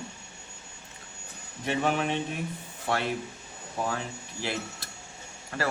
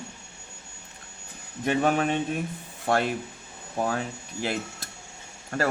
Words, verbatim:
Z one అంటే ఏంటి five point eight అంటే